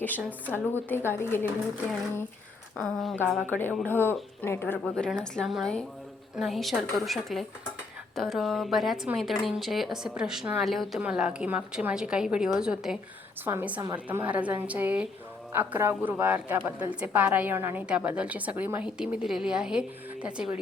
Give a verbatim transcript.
Vacations चालू होते, गावी गेलेले होते आणि गावाकडे एवढं नेटवर्क वगैरे नसल्यामुळे नाही शेअर करू शकले. तर बऱ्याच मैत्रिणींचे असे प्रश्न आले होते मला की मागचे माझे काही व्हिडिओज होते स्वामी समर्थ महाराजांचे अकरा गुरुवार, त्याबद्दलचे पारायण आणि त्याबद्दलची सगळी माहिती मी दिलेली आहे. त्याचे व्हिडिओ